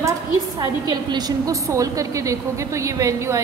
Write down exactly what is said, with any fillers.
जब आप इस सारी कैलकुलेशन को सोल्व करके देखोगे तो ये वैल्यू